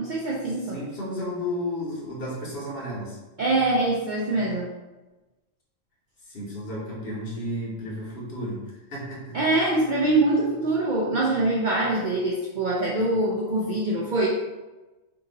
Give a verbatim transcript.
Não sei se é Simpsons. Simpsons é o do, o das pessoas amarelas. É, isso, esse mesmo. Simpsons é o campeão de prever o futuro. É, eles preveem muito o futuro. Nossa, eu já vi vários deles, tipo, até do, do Covid, não foi?